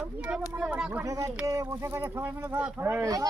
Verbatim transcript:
বসে গেছে বসে গেছে সবাই মিলে ধর সবাই